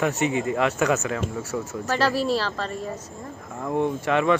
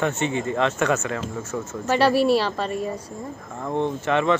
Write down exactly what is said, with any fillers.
फंसी गई थी, आज तक हंस रहे हैं हम लोग सोच सोच। बट अभी नहीं आ पा रही है ऐसी ना। हाँ वो चार बार